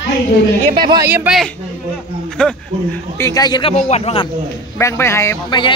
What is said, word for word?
เยี่ยมไปพ่อเยี่ยมไปปีไก่กินกับพวกวันว่างั้นแบ่งไปให้ไม่ใช่